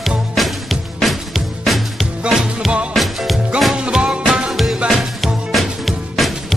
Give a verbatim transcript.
Gonna walk, gonna walk my way back home.